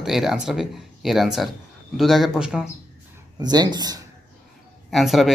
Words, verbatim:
তো এর অ্যান্সার হবে এর অ্যান্সার। দু দাগের প্রশ্ন জেঙ্কস অ্যান্সার হবে